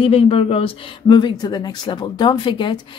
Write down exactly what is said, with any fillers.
Virgos, moving to the next level. Don't forget